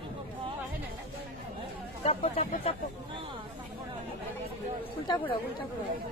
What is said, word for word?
চাপো চাপো চাপো উল্টা ঘোরা উল্টা ঘোরা